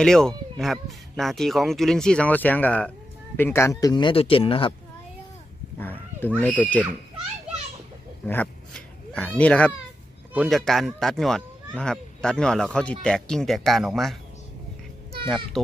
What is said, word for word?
เร็วนะครับหน้าที่ของจุลินทรีย์สังเคราะห์แสงก็เป็นการตึงไนโตรเจนนะครับตึงไนโตรเจนนะครับนี่แหละครับผลจากการตัดยอดนะครับตัดยอดแล้วเขาจะแตกกิ่งแตกก้านออกมานะครับ